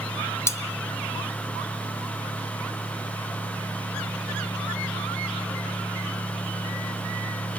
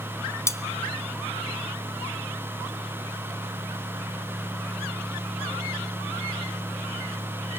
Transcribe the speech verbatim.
(no speech)